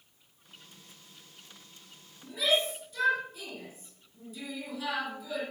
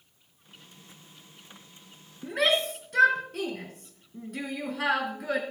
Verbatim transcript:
Mister Penis, do you have good